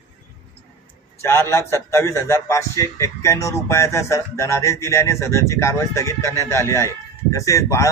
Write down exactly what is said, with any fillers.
चार लाख सत्तावीस हजार पाचशे एक्क्याण्णव रुपयाचा धनादेश दिल्याने सदरची कारवाई स्थगित करण्यात आली आहे। तसेच बाळ